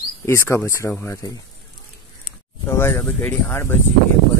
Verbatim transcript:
इसका बछड़ा हुआ था। तो गाइस अभी घड़ी आठ बज चुकी है पर